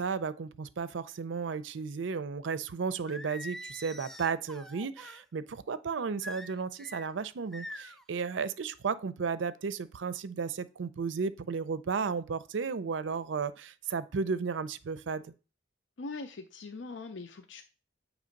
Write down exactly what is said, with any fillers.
ça, bah, qu'on pense pas forcément à utiliser. On reste souvent sur les basiques, tu sais, bah, pâtes, heu, riz, mais pourquoi pas, hein, une salade de lentilles, ça a l'air vachement bon et heu, est-ce que tu crois qu'on peut adapter ce principe d'assiette composée pour les repas à emporter ou alors, heu, ça peut devenir un petit peu fade? Ouais, effectivement, hein, mais il faut que tu